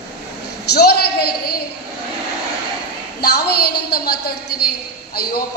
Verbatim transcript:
ಜೋರಾಗಿ ಹೇಳ್ರಿ. ನಾವೇ ಏನಂತ ಮಾತಾಡ್ತೀವಿ, ಅಯ್ಯೋ